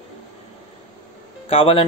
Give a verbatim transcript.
కావాలంటే